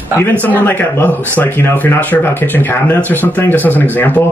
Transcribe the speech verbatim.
Even someone like at Lowe's, like, you know, if you're not sure about kitchen cabinets or something, just as an example,